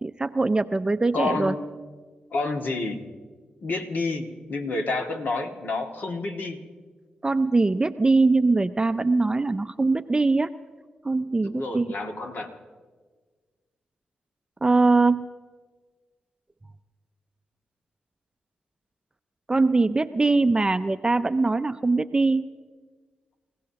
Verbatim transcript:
Chị sắp hội nhập được với giới trẻ rồi. Con con gì biết đi nhưng người ta vẫn nói nó không biết đi? Con gì biết đi nhưng người ta vẫn nói là nó không biết đi á? Con gì Đúng biết đi? rồi, là một con vật. Ờ, con gì biết đi mà người ta vẫn nói là không biết đi?